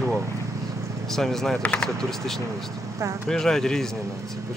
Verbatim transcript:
Самі знаєте, що це туристичне місто. Так. Приїжджають різні нації.